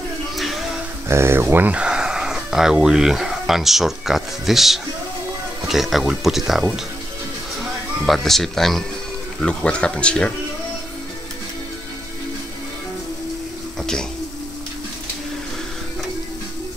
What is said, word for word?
Uh, when I will unshortcut this, okay, I will put it out, but at the same time, look what happens here. Okay.